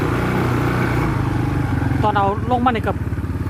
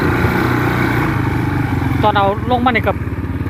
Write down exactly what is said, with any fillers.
ตอนเอาลงมาเนี่ยกับ